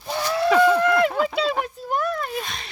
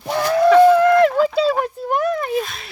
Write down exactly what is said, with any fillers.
หัวใจหัวสิว่า